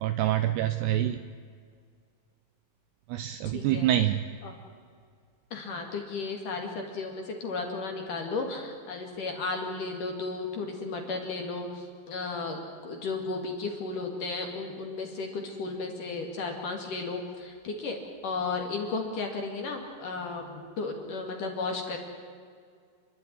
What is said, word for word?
और टमाटर प्याज तो है ही। बस अभी तो ठीक है। इतना ही है। हाँ, तो ये सारी सब्जियों में से थोड़ा-थोड़ा निकाल लो। अ, जैसे आलू ले लो दो, थोड़ी-सी मटर ले लो। अ, जो गोभी के फूल होते हैं उन उनमें से कुछ फूल में से चार पाँच ले लो, ठीक है? और इनको हम क्या करेंगे ना, अ, धो अ, मतलब वॉश कर